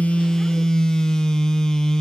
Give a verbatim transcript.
(no speech)